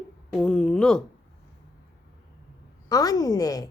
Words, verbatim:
unlu. Anne